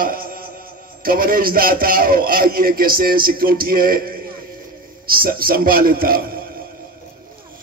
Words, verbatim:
coverage दाता आइए कैसे सिक्योरिटी संभालता